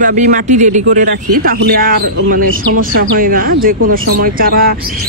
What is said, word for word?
আমি মাটি রেডি করে রাখি, তাহলে আর মানে সমস্যা হয় না, যে কোনো সময় চারা